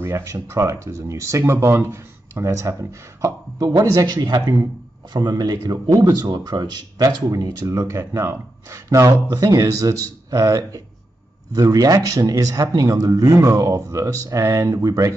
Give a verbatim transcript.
reaction product. There's a new sigma bond, and that's happened. But what is actually happening from a molecular orbital approach? That's what we need to look at now. Now, the thing is that uh, the reaction is happening on the LUMO of this, and we break